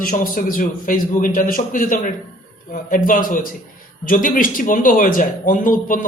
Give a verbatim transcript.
সমস্ত কিছু Facebook internet সবকিছুতে আমরা অ্যাডভান্স হয়েছি। যদি বৃষ্টি বন্ধ হয়ে যায়, অন্য উৎপন্ন